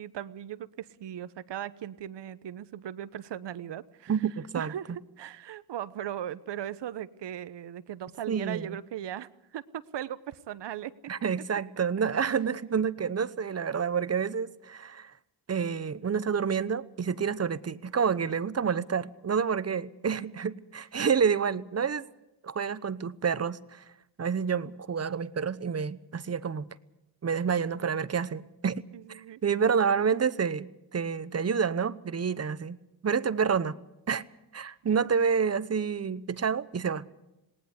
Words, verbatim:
Y también yo creo que sí, o sea, cada quien tiene, tiene su propia personalidad. Exacto. Bueno, pero, pero eso de que, de que no saliera, yo creo Sí, que ya fue algo personal, ¿eh? exacto. No, no, no, que no sé, la verdad, porque a veces eh, uno está durmiendo y se tira sobre ti. Es como que le gusta molestar, no sé por qué. Y le da igual. ¿No? A veces juegas con tus perros. A veces yo jugaba con mis perros y me hacía como que me desmayo, ¿no? Para ver qué hacen. Sí, sí, sí. Y mi perro normalmente se, te, te ayudan, ¿no? Gritan así. Pero este perro no. No te ve así echado y se va.